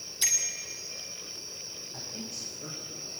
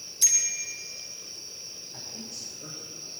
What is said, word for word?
I think it's